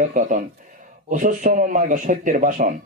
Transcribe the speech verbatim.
কতন অসুস্থ মার্গ সত্যের বাসন